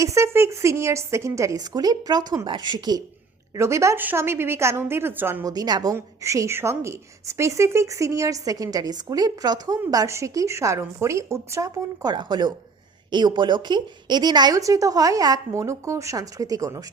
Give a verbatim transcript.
SFX senior secondary স্কুলের প্রথম বার্ষিকী। রবিবার স্বামী বিবেকানন্দের জন্মদিন এবং সেই সঙ্গে স্পেসিফিক সিনিয়র সেকেন্ডারি স্কুলের প্রথম বার্ষিকী সাড়ম্বরে উদযাপন করা হলো। এই উপলক্ষে এদিন আয়োজিত হয় এক মনোজ্ঞ সাংস্কৃতিক অনুষ্ঠান।